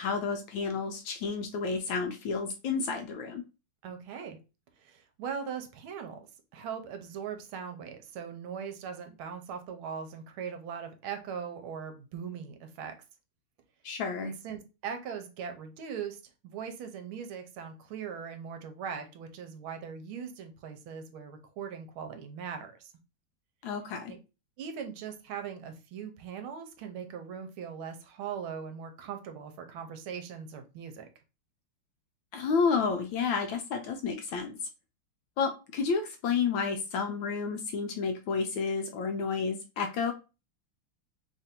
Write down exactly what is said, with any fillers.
how those panels change the way sound feels inside the room. Okay. Well, those panels help absorb sound waves so noise doesn't bounce off the walls and create a lot of echo or boomy effects. And Sure. since echoes get reduced, voices and music sound clearer and more direct, which is why they're used in places where recording quality matters. Okay. And even just having a few panels can make a room feel less hollow and more comfortable for conversations or music. Oh, yeah, I guess that does make sense. Well, could you explain why some rooms seem to make voices or noise echo?